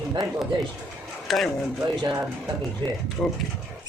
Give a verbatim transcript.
ગાડી તો જઈશ કાંઈ વાંધો પૈસા તકલીફ છે ઓકે